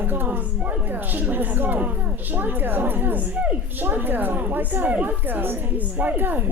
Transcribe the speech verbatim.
gone? Why go? Shouldn't have gone? Why go? Why go? Why go? Why go? Why go?